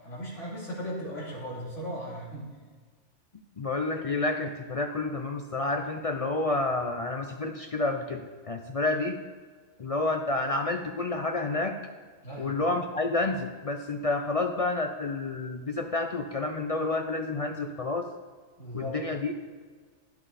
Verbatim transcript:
انا مفيش حاجه، مفيش سفريه بتبقى وحشه خالص بصراحه يعني. بقول لك ايه، لا كانت سفريه كله تمام الصراحه. عارف انت اللي هو انا ما سافرتش كده قبل كده يعني. السفريه دي اللي هو انت انا عملت كل حاجه هناك، واللي هو مش عايز انزل، بس انت خلاص بقى انا الفيزا بتاعتي والكلام من ده، والوقت لازم هنزل خلاص. بالظبط. والدنيا دي